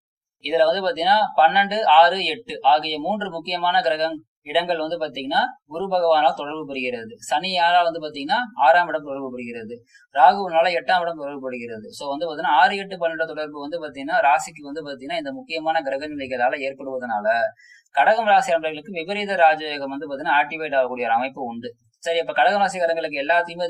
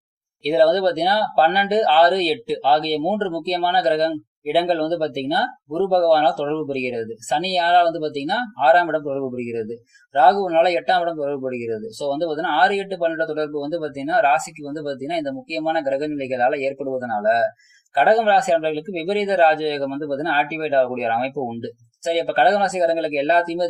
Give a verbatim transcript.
இதுல வந்து பாத்தீங்கன்னா பன்னெண்டு ஆறு எட்டு ஆகிய மூன்று முக்கியமான கிரகம் இடங்கள் வந்து பாத்தீங்கன்னா குரு பகவானால் தொடர்பு பெறுகிறது. சனியால வந்து பாத்தீங்கன்னா ஆறாம் இடம் தொடர்பு பெறுகிறது. ராகுனால எட்டாம் இடம் தொடர்பு படுகிறது. ஸோ வந்து பாத்தீங்கன்னா ஆறு எட்டு பன்னெண்டு தொடர்பு வந்து பாத்தீங்கன்னா ராசிக்கு வந்து பாத்தீங்கன்னா இந்த முக்கியமான கிரக நிலைகளால ஏற்படுவதனால கடகம் ராசி அன்பர்களுக்கு விபரீத ராஜயோகம் வந்து பாத்தீங்கன்னா ஆக்டிவேட் ஆகக்கூடிய ஒரு அமைப்பு உண்டு. சரி, அப்ப கடகம் ராசிக்காரங்களுக்கு எல்லாத்தையுமே